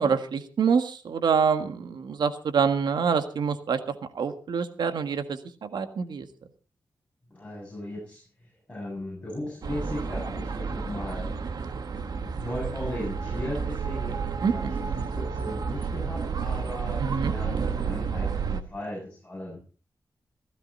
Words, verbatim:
oder schlichten muss? Oder, hm, sagst du dann: „Na, das Team muss vielleicht doch mal aufgelöst werden und jeder für sich arbeiten?“ Wie ist das? Also jetzt, ähm, berufsmäßig, da habe ich mich noch mal neu orientiert, deswegen habe Mhm. ich die Situation nicht gehabt, aber in Mhm. der anderen Vergangenheit auf jeden Fall. Das war dann